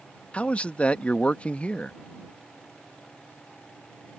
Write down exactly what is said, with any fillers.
How is it that you're working here?